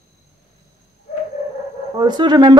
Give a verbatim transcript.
Also remember